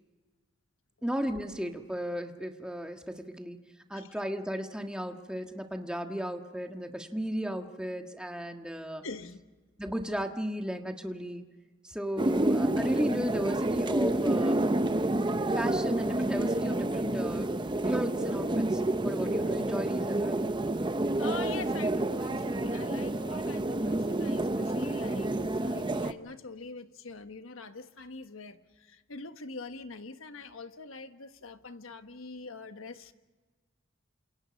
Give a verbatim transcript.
North Indian state, uh, if uh, specifically, I've tried the Rajasthani outfits and the Punjabi outfit and the Kashmiri outfits and uh, the Gujarati lehenga choli. So uh, I really enjoy the diversity of uh, fashion and different diversity of different uh, clothes and outfits. What about you? Do you enjoy these as well? Uh, yes, I do actually. I like all kinds of dresses. I especially like the lehenga choli, which uh, you know Rajasthanis wear. It looks really nice, and I also like this uh, Punjabi uh, dress